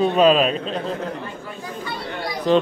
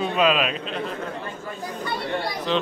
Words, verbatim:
Mubarak. So